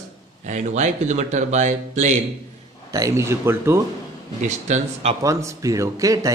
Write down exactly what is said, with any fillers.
and y kilometer by plane, time is equal to distance upon speed. Okay, time